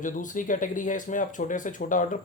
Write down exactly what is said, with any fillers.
जो दूसरी कैटेगरी है इसमें आप छोटे से छोटा ऑर्डर